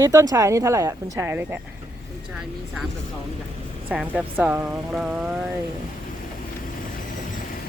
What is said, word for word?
นี่ต้นชายนี่เท่าไหร่อ่ะคุณชายเลยเนี่ยต้นชายมีสามกับสองจ้ะสามกับสองร้อย